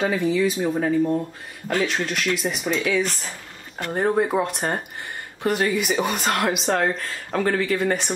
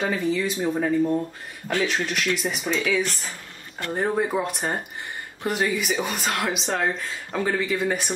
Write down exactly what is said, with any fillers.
don't even use my oven anymore. I literally just use this, but it is a little bit grotty because I do use it all the time. So I'm going to be giving this some